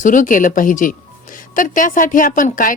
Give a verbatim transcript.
सुरू केलं पाहिजे. तर त्यासाठी आपण काय